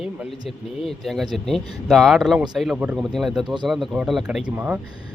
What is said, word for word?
மல்லி சட்னி, தேங்காய் சட்னி. இந்த ஆர்டர்லாம் உங்கள் சைடில் போட்டிருக்கோம் பார்த்தீங்களா, இந்த தோசைலாம் இந்த ஹோட்டலில் கிடைக்குமா?